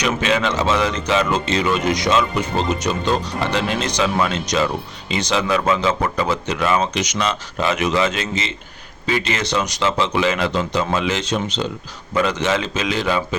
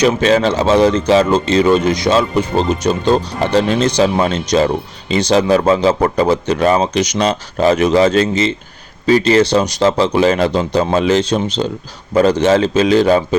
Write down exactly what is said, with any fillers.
Panel పదాధికారులు ఈరోజు shawl పుష్పగుచ్చంతో అతనిని సన్మానించారు. ఈ సందర్భంగా పుట్టబర్తి రామకృష్ణ, రాజు గాజంగి, పీటీఏ సంస్థాపకులైన దొంత మల్లేశం, భరత్ గాలిపల్లి, రాంపల్లి